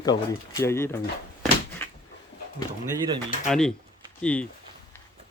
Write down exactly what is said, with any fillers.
또 우리 지역 이름이 동네 이름이 아니 이